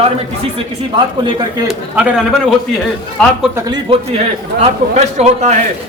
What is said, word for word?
में किसी से किसी बात को लेकर के अगर अनबन होती है, आपको तकलीफ होती है, आपको कष्ट होता है,